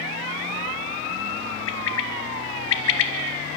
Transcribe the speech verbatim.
(no speech)